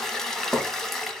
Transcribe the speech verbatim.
(no speech)